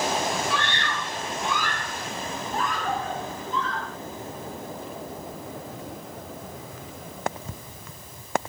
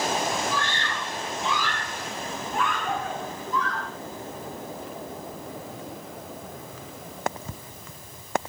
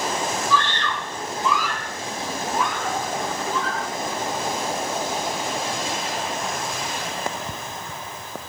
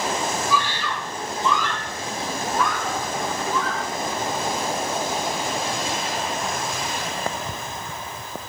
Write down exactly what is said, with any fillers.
(no speech)